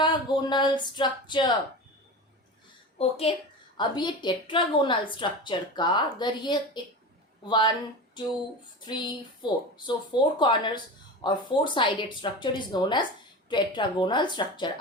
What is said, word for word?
Tetragonal structure. Okay, अब ये tetragonal structure का अगर ये one two three four, so four corners और four sided structure is known as tetragonal structure.